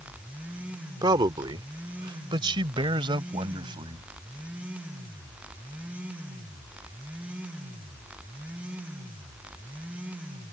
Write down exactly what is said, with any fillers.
Probably, but she bears up wonderfully.